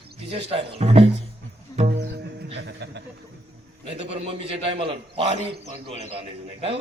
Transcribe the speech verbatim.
तिचेच टायमाला नाही तर पण मम्मीच्या टायमाला पाणी पण डोळ्यात आणायचं नाही काय.